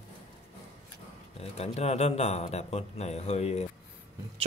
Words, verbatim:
Đấy, cánh ra rất là đẹp luôn, này hơi